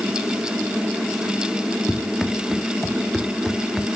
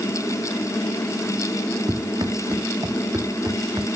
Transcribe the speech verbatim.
(no speech)